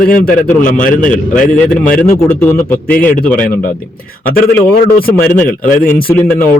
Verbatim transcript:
ഏതെങ്കിലും തരത്തിലുള്ള മരുന്നുകൾ, അതായത് ഇദ്ദേഹത്തിന് മരുന്ന് കൊടുത്തു എന്ന് പ്രത്യേകം എടുത്തു പറയുന്നുണ്ട് ആദ്യം. അത്തരത്തിൽ ഓവർഡോസ് മരുന്നുകൾ, അതായത് ഇൻസുലിൻ തന്നെ